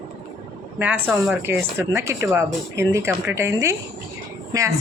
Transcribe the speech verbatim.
Maths homework వేస్తున్న Kittu Babu. Hindi complete అయింది. Maths